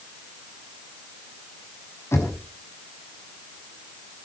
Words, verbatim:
(no speech)